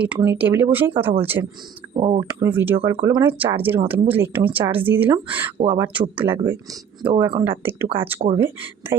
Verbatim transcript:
একটুখানি টেবিলে বসেই কথা বলছে, ও একটুখানি ভিডিও কল করলো, মানে চার্জের মতন, বুঝলি, একটু আমি চার্জ দিয়ে দিলাম, ও আবার ছুটতে লাগবে। তো ও এখন রাত্রে একটু কাজ করবে, তাই